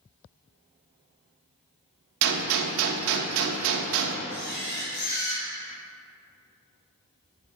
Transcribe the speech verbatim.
(no speech)